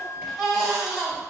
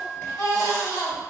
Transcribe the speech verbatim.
(no speech)